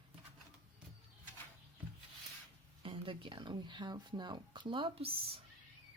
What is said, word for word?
And again we have now clubs,